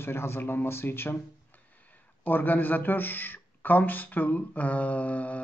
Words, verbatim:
atmosferi hazırlanması için. Organizatör comes to uh,